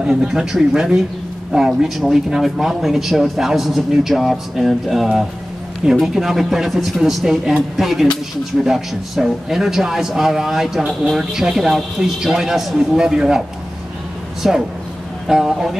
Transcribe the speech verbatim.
in the country, REMI, uh, Regional Economic Modeling, it showed thousands of new jobs and uh, you know, economic benefits for the state and big emissions reductions. So energize R I dot org, check it out, please join us, we'd love your help. So, uh, on the